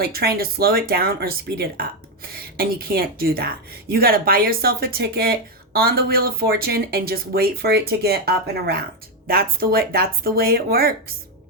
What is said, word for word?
like trying to slow it down or speed it up. And you can't do that. You got to buy yourself a ticket on the Wheel of Fortune and just wait for it to get up and around. That's the way, that's the way it works.